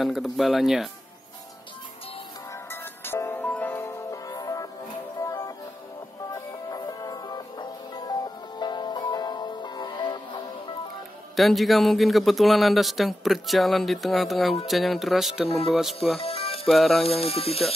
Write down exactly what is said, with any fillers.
dan ketebalannya. Dan jika mungkin kebetulan Anda sedang berjalan di tengah-tengah hujan yang deras dan membawa sebuah barang yang itu tidak